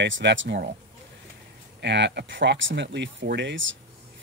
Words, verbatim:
Okay, so that's normal. At approximately four days,